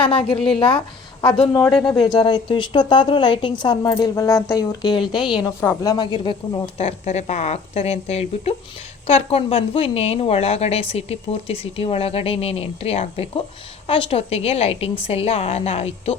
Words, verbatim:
On ಆಗಿರಲಿಲ್ಲ, ಅದನ್ನು ನೋಡೇ ಬೇಜಾರಾಯಿತು. ಇಷ್ಟೊತ್ತಾದರೂ ಲೈಟಿಂಗ್ಸ್ ಆನ್ ಮಾಡಿಲ್ವಲ್ಲ ಅಂತ ಇವ್ರಿಗೆ ಹೇಳಿದೆ. ಏನೋ ಪ್ರಾಬ್ಲಮ್ ಆಗಿರಬೇಕು, ನೋಡ್ತಾ ಇರ್ತಾರೆ ಬಾ ಆಗ್ತಾರೆ ಅಂತ ಹೇಳ್ಬಿಟ್ಟು ಕರ್ಕೊಂಡು ಬಂದ್ವು. ಇನ್ನೇನು ಒಳಗಡೆ ಸಿಟಿ ಪೂರ್ತಿ ಸಿಟಿ ಒಳಗಡೆ ಇನ್ನೇನು ಎಂಟ್ರಿ ಆಗಬೇಕು ಅಷ್ಟೊತ್ತಿಗೆ ಲೈಟಿಂಗ್ಸ್ ಎಲ್ಲ ಆನ್ ಆಯಿತು.